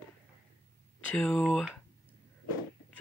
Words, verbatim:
to